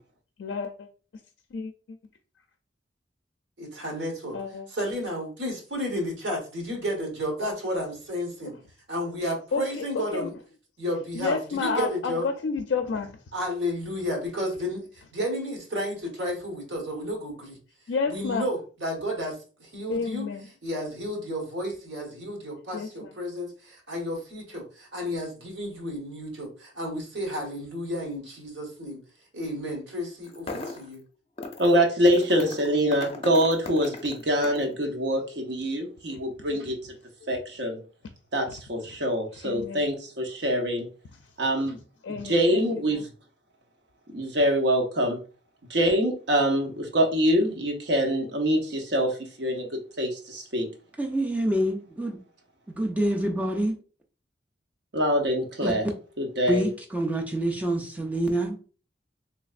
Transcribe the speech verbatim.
It's her network. Uh, Selena, please put it in the chat. Did you get a job? That's what I'm sensing. And we are praising okay, okay. God on your behalf. Yes, Did ma, you get a job? I've gotten the job, man. Hallelujah. Because the, the enemy is trying to trifle with us, but we don't go agree. Yes, we know that God has healed Amen. you. He has healed your voice. He has healed your past, yes, your present, and your future. And He has given you a new job. And we say hallelujah in Jesus' name. Amen. Tracy, over to you. Congratulations, Selena. God, who has begun a good work in you, He will bring it to perfection. That's for sure. So Amen. Thanks for sharing. Um, Jane, we've you're very welcome. Jane, um, we've got you. You can unmute yourself if you're in a good place to speak. Can you hear me? Good, good day, everybody. Loud and clear. Good day. Week. Congratulations, Selena.